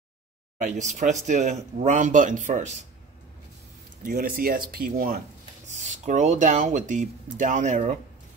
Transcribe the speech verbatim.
Right, just press the ROM button first. You're going to see S P one. Scroll down with the down arrow